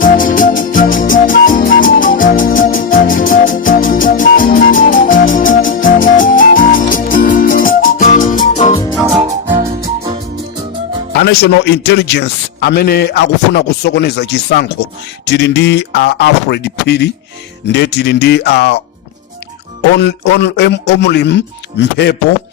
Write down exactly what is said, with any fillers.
A national intelligence amene akufuna kusokoneza chisankho tili ndi uh, Alfred Phiri ndiye tili ndi uh, on, on, Omlim Mphepo